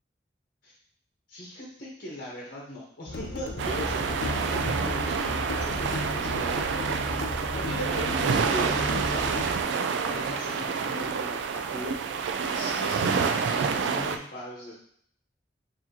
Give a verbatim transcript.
Fíjate que la verdad no. A mí la verdad me gusta más el clásico, el clásico Mario, el Luigi, el, el Bowser.